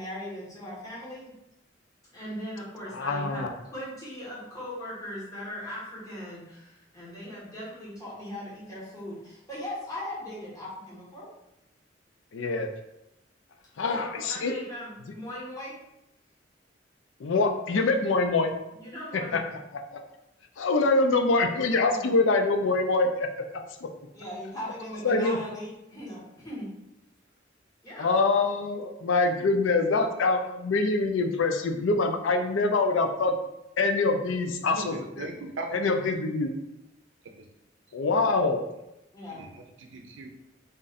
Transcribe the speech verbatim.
married into our family. And then, of course, I have Ah, plenty of coworkers that are African, and they have definitely taught me how to eat their food. But yes, I have dated African before. yeah. Ah, I see. made a moi moi. Moi, you make moi moi. You know moi moi. How would I know the moi when you ask me when I know moi moi? That's funny. Yeah, you have it in the So you, Guyana. Yeah. oh my goodness, that's um, really, really impressive. Bloom, I I never would have thought any of these answers, any of these with you. Wow. Yeah.